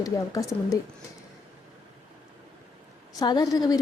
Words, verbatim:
పెరిగే అవకాశం ఉంది. సాధారణంగా వీరి